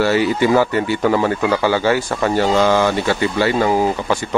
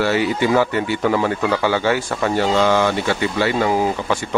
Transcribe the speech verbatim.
Ay itim natin, dito naman ito nakalagay sa kanyang uh, negative line ng kapasitor.